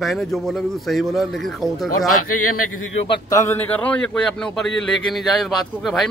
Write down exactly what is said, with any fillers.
मैंने जो बोला बिल्कुल सही बोला, लेकिन कबूतर और बाकी ये मैं किसी के ऊपर तंज नहीं कर रहा हूँ, ये कोई अपने ऊपर ये लेके नहीं जाए इस बात को कि भाई